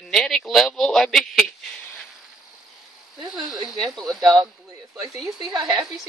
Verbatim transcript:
genetic level, I mean. This is an example of dog bliss. Like, do you see how happy she